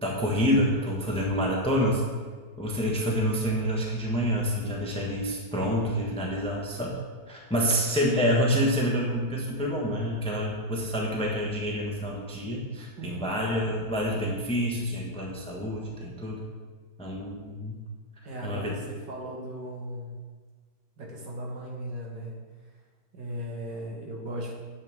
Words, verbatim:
da corrida, tô fazendo maratonas, eu gostaria de fazer meus treinos, acho que de manhã, assim, já deixar eles prontos e finalizados, sabe? Mas se- é, a rotina de servidor público é super bom, né? Aquela, você sabe que vai ter o dinheiro no final do dia, tem vários, vários benefícios, tem plano de saúde, tem tudo. É, um, É, é uma agora vida. você falou do, da questão da manhã, né? É, eu gosto